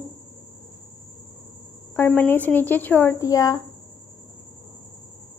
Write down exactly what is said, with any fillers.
और मैंने इसे नीचे छोड़ दिया।